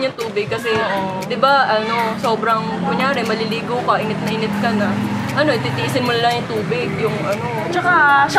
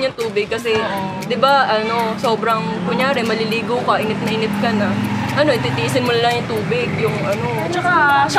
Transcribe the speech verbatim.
yung tubig kasi, uh-oh. Di ba, ano, sobrang, kunyari, maliligo ka, init na init ka na. Ano, ititiisin mo lang yung tubig, yung ano. Tsaka,